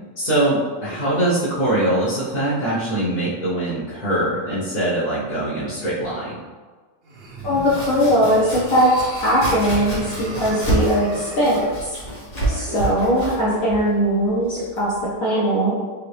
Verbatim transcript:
So, how does the Coriolis effect actually make the wind curve instead of like going in a straight line? Well, the Coriolis effect happens because the Earth spins. So, as air moves across the planet,